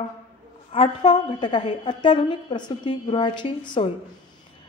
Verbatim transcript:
आठवा घटक आहे अत्याधुनिक प्रसूतिगृहाची सोय.